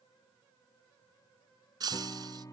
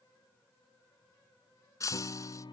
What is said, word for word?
(no speech)